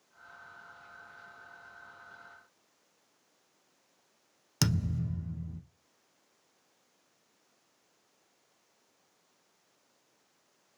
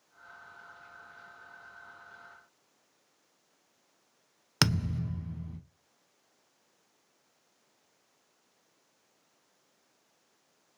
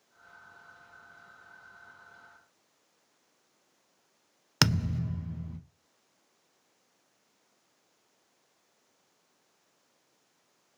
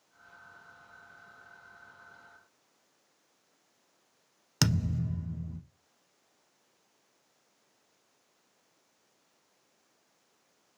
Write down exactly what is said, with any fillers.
(no speech)